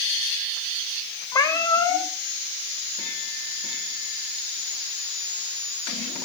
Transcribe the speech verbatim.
(no speech)